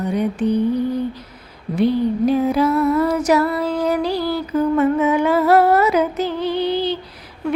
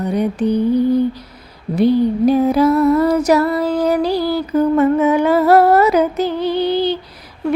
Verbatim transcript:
హారతి విఘ్నరాజాయ నీకు మంగళహారతి.